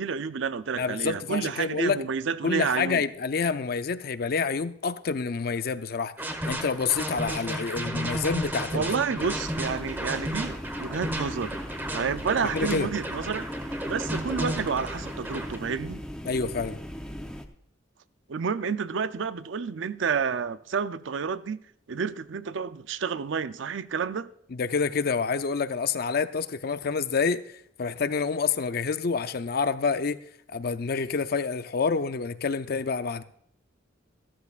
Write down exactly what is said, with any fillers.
دي العيوب اللي انا قلت لك عليها، بالظبط، كل فعشان كده حاجه بقول ليها لك مميزات كل وليها حاجه عيوب. يبقى ليها مميزات هيبقى ليها عيوب اكتر من المميزات بصراحه. يعني انت لو بصيت على على المميزات بتاعت ال... والله بص، يعني يعني دي وجهات نظر، فاهم؟ وانا كده هحترم كده وجهة نظرك، بس كل واحد وعلى حسب تجربته، فاهمني؟ ايوه فعلا. المهم انت دلوقتي بقى بتقول ان انت بسبب التغيرات دي قدرت ان انت تقعد تشتغل اونلاين، صحيح الكلام ده؟ ده كده كده، وعايز اقول لك انا اصلا عليا التاسك كمان خمس دقايق، فمحتاج ان انا اقوم اصلا واجهز له عشان نعرف بقى ايه، ابقى دماغي كده فايقه للحوار ونبقى نتكلم تاني بقى بعد.